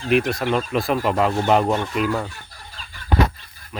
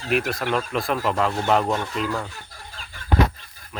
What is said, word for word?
Dito sa North Luzon, pabago-bago ang klima.